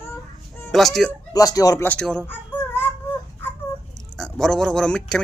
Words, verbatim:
plastic plastic ভরো plastic ভরো বড় বড় বড় মিথ্যে